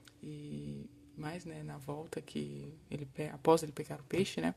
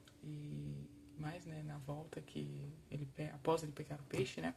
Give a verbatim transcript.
E mais, né, na volta que ele, após ele pegar o peixe, né,